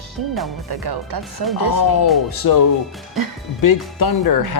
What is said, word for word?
Kingdom with the goat. That's so Disney. Oh, so Big Thunder